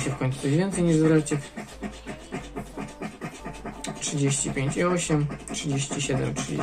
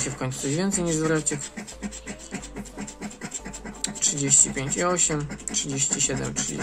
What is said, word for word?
w końcu coś więcej niż zwracik. trzydzieści pięć i osiem, trzydzieści siedem, trzydzieści